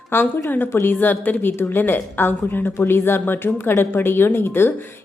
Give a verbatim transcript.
அங்குலான போலீசார் தெரிவித்துள்ளனர். அங்குலான போலீசார் மற்றும் கடற்படை இணைந்து